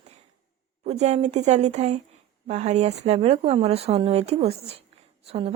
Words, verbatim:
ପୂଜା ଏମିତି ଚାଲିଥାଏ। ବାହାରି ଆସିଲା ବେଳକୁ ଆମର ସୋନୁ ଏଠି ବସିଛି। ସୋନୁ